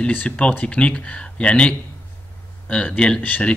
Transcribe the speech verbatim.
لي سيبور تكنيك يعني ديال الشركه.